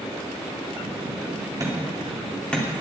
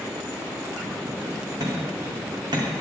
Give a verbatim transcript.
(no speech)